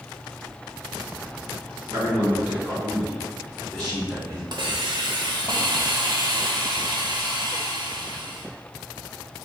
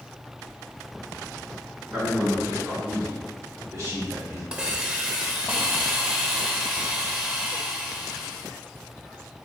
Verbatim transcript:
Everyone looked at Arlene, the sheep that